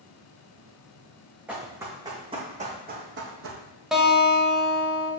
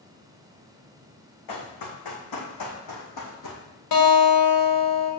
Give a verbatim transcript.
(no speech)